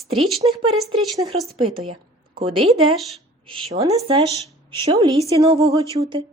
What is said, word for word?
Стрічних-перестрічних розпитує: куди йдеш? Що несеш? Що в лісі нового чути?